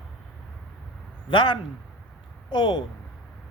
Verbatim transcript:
than all.